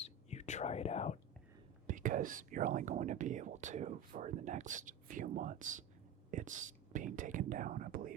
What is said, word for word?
you try it out, because you're only going to be able to for the next few months. It's being taken down, I believe,